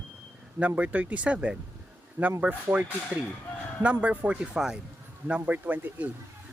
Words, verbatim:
number thirty-seven, number forty-three, number forty-five, number twenty-eight,